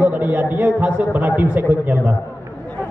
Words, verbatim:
Tadi ya dia hasil benar tim sekut nyala.